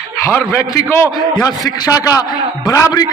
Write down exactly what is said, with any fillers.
हर व्यक्ति को यह शिक्षा का बराबरी